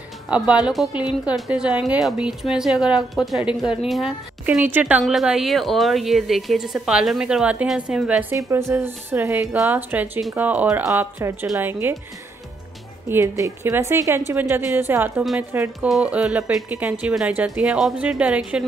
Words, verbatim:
अब बालों को क्लीन करते जाएंगे। अब बीच में से अगर आपको थ्रेडिंग करनी है इसके नीचे टंग लगाइए और ये देखिए जैसे पार्लर में करवाते हैं सेम वैसे ही प्रोसेस रहेगा स्ट्रेचिंग का, और आप थ्रेड चलाएंगे। ये देखिए वैसे ही कैंची बन जाती है जैसे हाथों में थ्रेड को लपेट के कैंची बनाई जाती है। Opposite direction